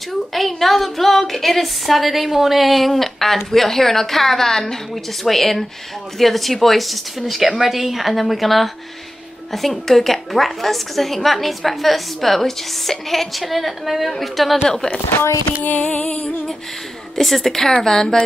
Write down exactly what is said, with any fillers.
To another vlog. It is Saturday morning and we are here in our caravan. We're just waiting for the other two boys just to finish getting ready, and then we're gonna, I think, go get breakfast because I think Matt needs breakfast. But we're just sitting here chilling at the moment. We've done a little bit of tidying. This is the caravan, by